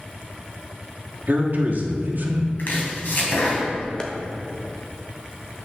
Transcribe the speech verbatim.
Characteristic.